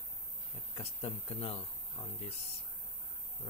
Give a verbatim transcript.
a custom canal on this